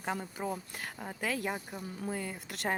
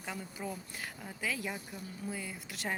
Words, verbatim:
Про те, як ми втрачаємо